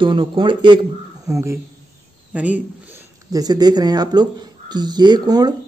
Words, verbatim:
दोनों कोण एक होंगे। यानी जैसे देख रहे हैं आप लोग कि ये कोण